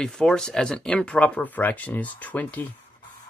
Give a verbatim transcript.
Force as an improper fraction is twenty